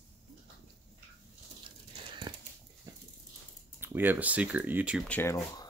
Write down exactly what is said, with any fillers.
We have a secret YouTube channel